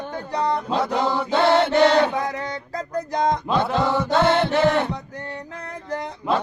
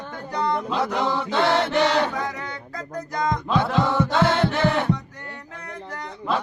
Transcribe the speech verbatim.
मदद दे बरकत जा मदद दे